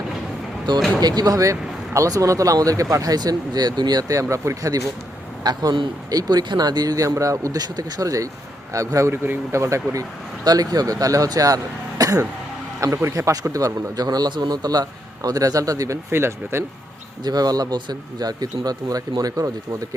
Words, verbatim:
তো ঠিক একইভাবে আল্লাহ সুবহানাহু ওয়া তাআলা আমাদেরকে পাঠাইছেন যে দুনিয়াতে আমরা পরীক্ষা দিব। এখন এই পরীক্ষা না দিয়ে যদি আমরা উদ্দেশ্য থেকে সরে যাই, ঘোরাঘুরি করি, উল্টাপাল্টা করি, তাহলে কী হবে? তাহলে হচ্ছে আর আমরা পরীক্ষায় পাশ করতে পারবো না। যখন আল্লাহ সুবহানাহু ওয়া তাআলা আমাদের রেজাল্টটা দিবেন, ফেল আসবে, তাই না? যেভাবে আল্লাহ বলছেন যে আর কি তোমরা তোমরা কি মনে করো যে তোমাদেরকে